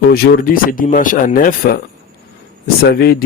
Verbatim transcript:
Aujourd'hui, c'est dimanche à neuf. Vous savez,